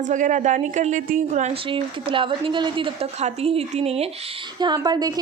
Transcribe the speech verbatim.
वगैरह अदा नहीं कर लेती, कुरान शरीफ की तिलावत नहीं कर लेती, तब तक खाती पीती नहीं है। यहाँ पर देखिए